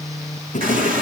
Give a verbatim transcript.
(no speech)